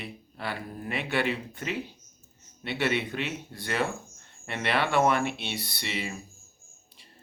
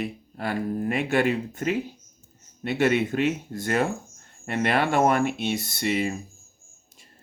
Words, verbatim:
and negative three, negative three, zero. And the other one is uh,